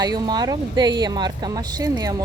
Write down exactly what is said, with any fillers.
Марок, де є марка машини, я можу